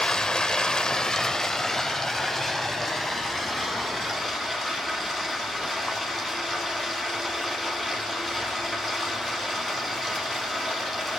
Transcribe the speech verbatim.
(no speech)